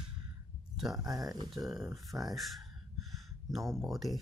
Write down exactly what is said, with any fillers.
The eye is fresh, no moldy.